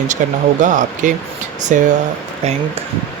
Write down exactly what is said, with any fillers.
change करना होगा आपके से बैंक